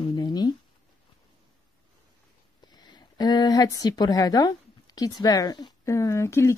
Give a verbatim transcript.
يوناني. آه هاد السيبور هذا كيتباع، آه كاين اللي